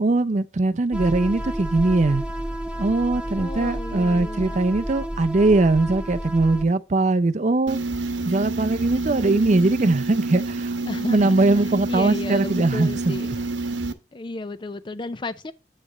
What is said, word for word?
Oh me ternyata negara ini tuh kayak gini ya, oh ternyata, eee, cerita ini tuh ada ya misalnya kayak teknologi apa gitu, oh misalnya planet ini tuh ada ini ya jadi kadang-kadang kayak menambah ilmu Iya pengetahuan iya, secara tidak betul langsung. sih. Iya, betul betul dan vibes-nya